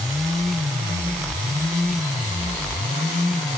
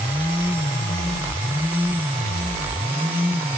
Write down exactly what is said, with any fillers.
(no speech)